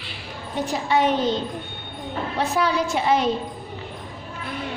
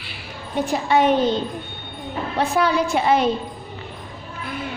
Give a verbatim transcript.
Letter A. What sound letter A?